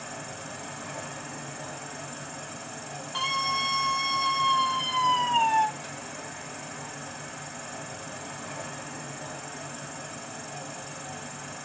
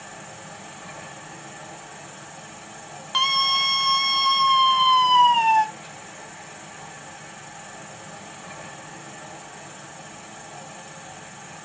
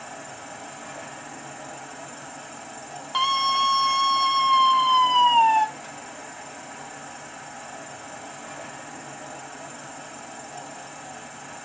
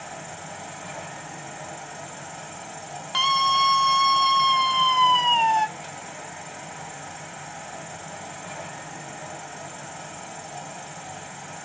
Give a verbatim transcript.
(no speech)